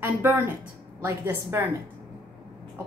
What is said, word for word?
and burn it like this, burn it.